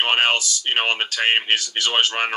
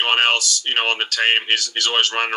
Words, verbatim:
anyone else, you know, on the team. He's he's always running